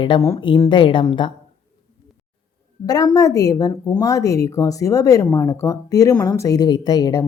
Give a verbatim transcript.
இடமும் இந்த இடம்தான். பிரம்மதேவன் உமாதேவிக்கும் சிவபெருமானுக்கும் திருமணம் செய்து வைத்த இடம்.